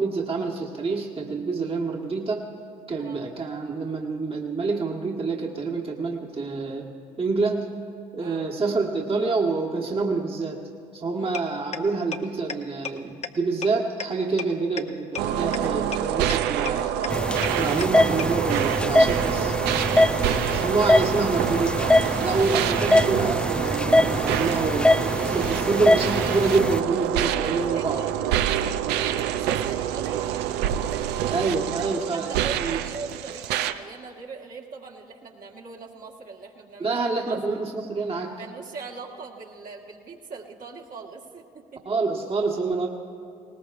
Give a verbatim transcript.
بيتزا اتعملت في التاريخ كانت البيتزا اللي هي مارجريتا. كان كان لما الملكه مارجريتا اللي هي كانت تقريبا كانت ملكه انجلاند سافرت ايطاليا وكانت في نابولي بالذات، فهم عملوا لها البيتزا دي بالذات حاجه كده جديده والله اسمها مارجريتا. ايوه ايوه هنا غير غير طبعا اللي احنا بنعمله هنا في مصر، اللي احنا بنعمله لا اللي احنا بنعمله في مصر هنا عك ملوش علاقه بال... بالبيتزا الايطالي خالص خالص خالص. هم